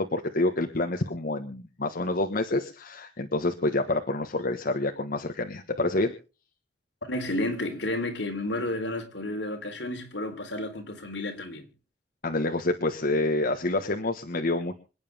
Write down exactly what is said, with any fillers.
porque te digo que el plan es como en más o menos dos meses, entonces pues ya para podernos organizar ya con más cercanía. ¿Te parece bien? Excelente, créeme que me muero de ganas por ir de vacaciones y puedo pasarla con tu familia también. Ándale, José, pues eh, así lo hacemos. Me dio mucho